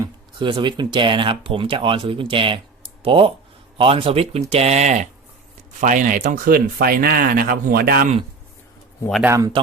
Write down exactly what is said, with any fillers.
คือสวิตช์กุญแจนะครับผมจะออนสวิตช์กุญแจโป๊ะออนสวิตช์กุญแจไฟไหนต้องขึ้นไฟหน้านะครับหัวดำหัวดำต้อง